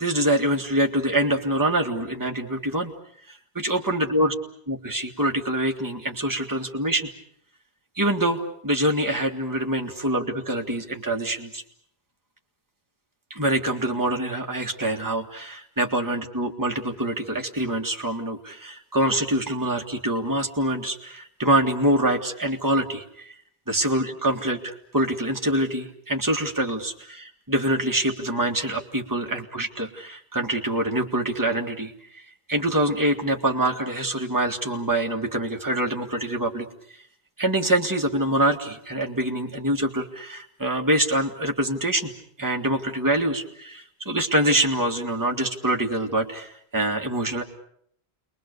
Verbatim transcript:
This desire eventually led to the end of Norana rule in nineteen fifty-one, which opened the doors to democracy, political awakening, and social transformation, even though the journey ahead remained full of difficulties and transitions. When I come to the modern era, I explain how Nepal went through multiple political experiments from you know constitutional monarchy to mass movements demanding more rights and equality. The civil conflict, political instability, and social struggles definitely shaped the mindset of people and pushed the country toward a new political identity. In two thousand eight, Nepal marked a historic milestone by you know, becoming a federal democratic republic, ending centuries of you know, monarchy and, and beginning a new chapter uh, based on representation and democratic values. So this transition was, you know, not just political but uh, emotional